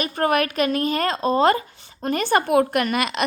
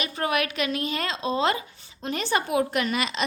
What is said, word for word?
Help provide करनी है और उन्हें सपोर्ट करना है।